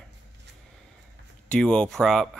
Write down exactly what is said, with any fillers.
duo prop.